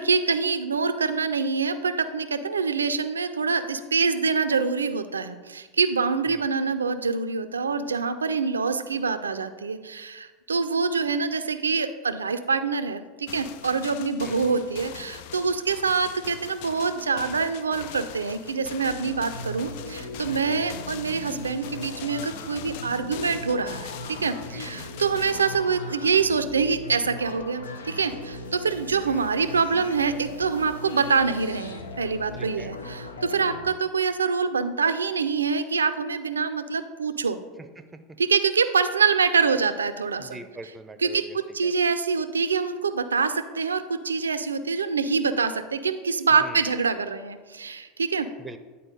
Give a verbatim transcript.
ये कहीं इग्नोर करना नहीं है, बट अपने कहते हैं ना रिलेशन में थोड़ा स्पेस देना ज़रूरी होता है, कि बाउंड्री बनाना बहुत ज़रूरी होता है। और जहाँ पर इन-लॉज़ की बात आ जाती है, तो वो जो है ना जैसे कि लाइफ पार्टनर है, ठीक है? और जो अपनी बहू होती है, तो उसके साथ कहते हैं ना बहुत ज़्यादा इन्वॉल्व करते हैं। कि जैसे मैं अपनी बात करूँ, तो मैं और मेरे हस्बैंड के बीच में अगर कोई भी आर्गुमेंट हो रहा है, ठीक है? तो हमेशा से वो यही सोचते हैं कि ऐसा क्या हो गया, ठीक है? तो फिर जो हमारी प्रॉब्लम है, एक तो हम आपको बता नहीं रहे हैं, पहली बात तो ये है। तो फिर आपका तो कोई ऐसा रोल बनता ही नहीं है कि आप हमें बिना मतलब पूछो, ठीक है? क्योंकि पर्सनल मैटर हो जाता है थोड़ा-सा। जी, पर्सनल मैटर क्योंकि हो गया, कुछ सही कह चीज़ें रहे हैं। ऐसी होती हैं कि हम उनको बता सकते हैं, और कुछ चीज़ें ऐसी होती हैं जो नहीं बता सकते, कि हम किस बात पे हुँ, झगड़ा कर रहे हैं, ठीक है? बिल्कुल।